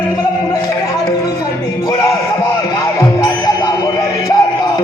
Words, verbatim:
मला पुन्हा हात जोडून सांगते.